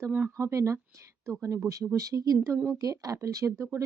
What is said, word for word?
তেমন হবে না। তো ওখানে বসে বসেই কিন্তু আমি ওকে অ্যাপেল সেদ্ধ করে